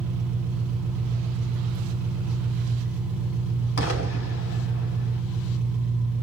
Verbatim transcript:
(no speech)